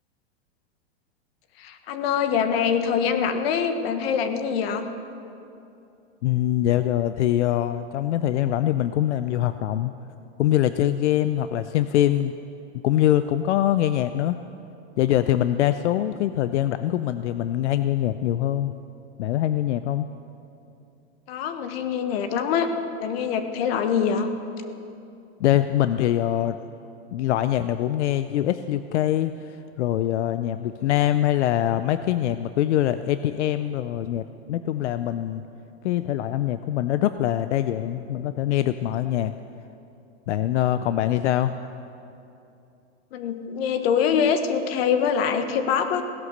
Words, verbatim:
Anh ơi, dạo này thời gian rảnh ấy, bạn hay làm gì vậy? Ừ, dạo giờ thì ờ, trong cái thời gian rảnh thì mình cũng làm nhiều hoạt động, cũng như là chơi game hoặc là xem phim, cũng như cũng có nghe nhạc nữa. Dạo giờ thì mình đa số cái thời gian rảnh của mình thì mình hay nghe nhạc nhiều hơn. Bạn có hay nghe nhạc không? Có, mình hay nghe nhạc lắm á. Bạn nghe nhạc thể loại gì vậy? Đây mình thì ờ, loại nhạc nào cũng nghe, u ét u ca, rồi ờ, nhạc Việt Nam, hay là mấy cái nhạc mà kiểu như là e đê em, rồi nhạc, nói chung là mình, cái thể loại âm nhạc của mình nó rất là đa dạng, mình có thể nghe được mọi nhạc. Bạn ờ, còn bạn thì sao? Mình nghe chủ yếu u ét u ca với lại K-pop á.